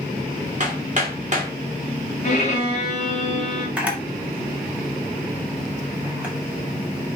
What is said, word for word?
(no speech)